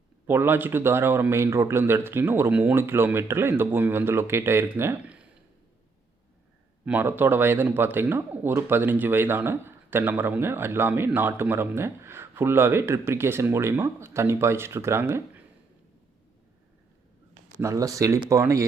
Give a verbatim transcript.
Pollachi to Dharapuram main ரோட்லேருந்து எடுத்துட்டிங்கன்னா ஒரு மூணு கிலோமீட்டரில் இந்த பூமி வந்து லொக்கேட் ஆகிருக்குங்க. மரத்தோட வயதுன்னு பார்த்திங்கன்னா ஒரு பதினஞ்சு வயதான தென்னை மரமுங்க. எல்லாமே நாட்டு மரமுங்க. ஃபுல்லாகவே ட்ரிப்ரிகேஷன் மூலிமா தண்ணி பாய்ச்சிட்ருக்குறாங்க. நல்ல செழிப்பான